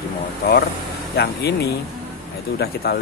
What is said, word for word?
motor. Yang ini, nah itu udah kita